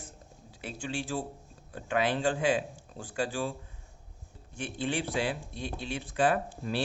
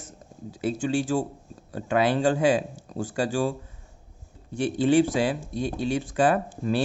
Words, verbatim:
actually जो triangle है उसका जो ये इलिप्स है, ये इलिप्स का मेन